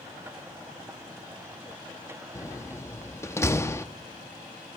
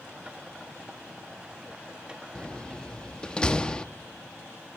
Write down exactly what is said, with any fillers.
(no speech)